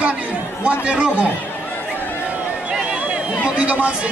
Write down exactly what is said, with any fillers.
Guante rojo. Un poquito más.